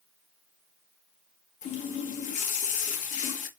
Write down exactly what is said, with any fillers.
(no speech)